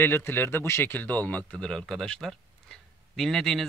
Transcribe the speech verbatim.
Belirtileri de bu şekilde olmaktadır arkadaşlar. Dinlediğiniz